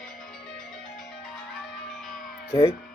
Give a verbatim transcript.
Okay